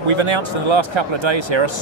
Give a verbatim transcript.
We've announced in the last couple of days here a